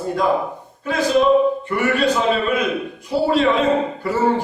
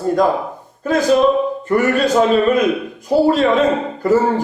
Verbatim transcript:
있습니다. 그래서 교육의 사명을 소홀히 하는 그런